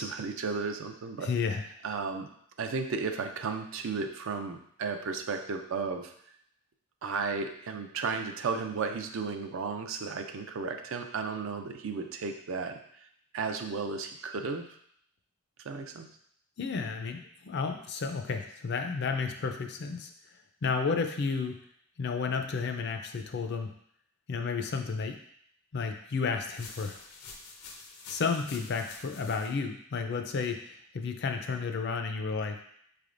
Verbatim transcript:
about each other or something. But yeah. Um, I think that if I come to it from a perspective of I am trying to tell him what he's doing wrong so that I can correct him, I don't know that he would take that as well as he could have. If that makes sense. Yeah, I mean, I'll, so okay, so that that makes perfect sense. Now, what if you, you know, went up to him and actually told him, you know, maybe something that, like, you asked him for some feedback for, about you. Like, let's say if you kind of turned it around and you were like,